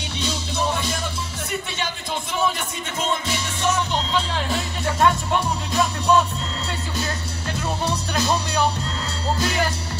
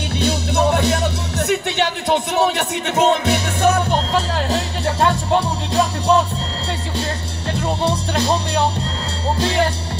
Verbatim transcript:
Idioter några hela bunder. Sitter jävligt hårt som om jag sitter på en vintersal. Vad jag är höjden, jag kanske bara borde dra tillbaks. Face your fears, jag drog monster, där kommer jag. Och P S